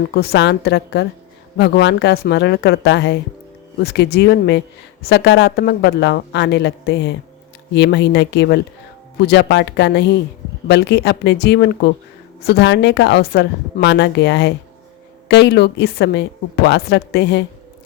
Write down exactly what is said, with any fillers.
को शांत रखकर भगवान का स्मरण करता है, उसके जीवन में सकारात्मक बदलाव आने लगते हैं। ये महीना केवल पूजा पाठ का नहीं बल्कि अपने जीवन को सुधारने का अवसर माना गया है। कई लोग इस समय उपवास रखते हैं,